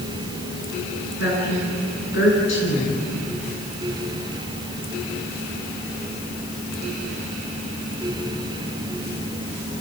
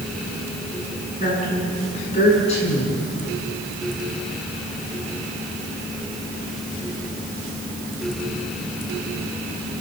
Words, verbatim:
Section thirteen.